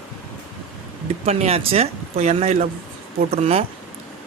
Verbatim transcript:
Tip பண்ணியாச்சு. இப்போ எண்ணெயில் போட்டுடணும்.